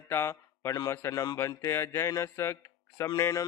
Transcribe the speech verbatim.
पद्मसनं Bhante Ajayan समनेनं